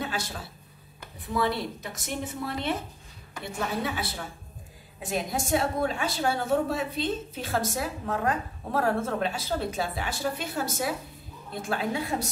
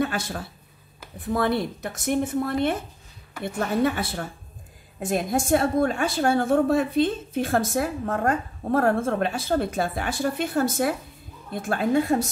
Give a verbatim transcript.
عشرة. ثمانين تقسيم ثمانية يطلع لنا عشرة. زين هسه اقول عشرة نضربها في في خمسة مرة، ومرة نضرب العشرة بثلاثة. عشرة في خمسة يطلع لنا خمسين.